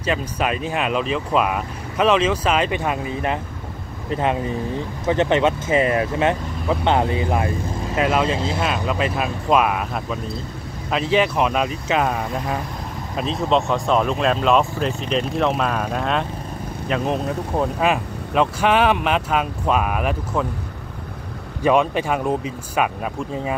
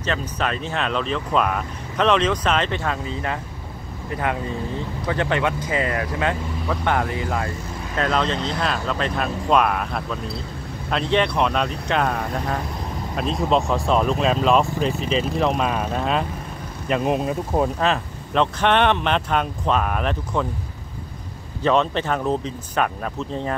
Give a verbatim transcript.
แจ่มใสนี่ฮะเราเลี้ยวขวาถ้าเราเลี้ยวซ้ายไปทางนี้นะไปทางนี้ก็จะไปวัดแคใช่ไหมวัดป่าเลไลแต่เราอย่างนี้ฮะเราไปทางขวาหาดวันนี้อันนี้แยกหอนาฬิกานะฮะอันนี้คือบขส.โรงแรมลอฟเรซิเดนซ์ที่เรามานะฮะอย่างงงนะทุกคนอ่ะเราข้ามมาทางขวาแล้วทุกคนย้อนไปทางโรบินสันนะพูดง่ายๆ